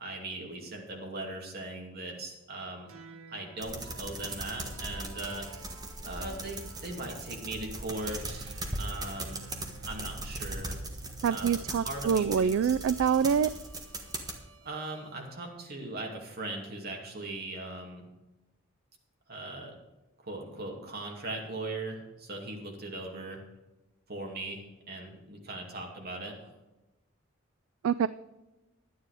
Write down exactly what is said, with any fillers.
I immediately sent them a letter saying that um, I don't owe them that, and uh, uh, they, they might take me to court. Um, I'm not sure. Have um, you talked to a lawyer about it? Um, I've talked to, I have a friend who's actually, um, uh, quote unquote, contract lawyer, so he looked it over for me, and we kind of talked about it. Okay.